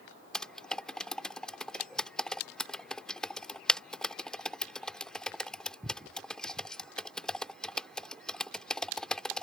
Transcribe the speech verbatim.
(no speech)